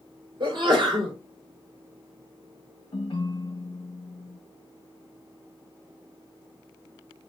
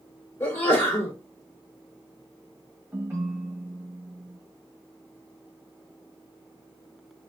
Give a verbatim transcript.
(no speech)